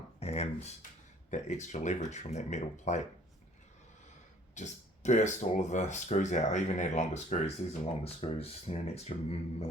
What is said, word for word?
and that extra leverage from that metal plate just burst all of the screws out. I even had longer screws. These are longer screws. They're an extra